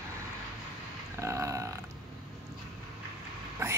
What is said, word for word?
Uh, I